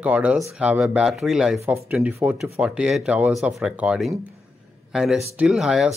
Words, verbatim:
Recorders have a battery life of twenty-four to forty-eight hours of recording and a still higher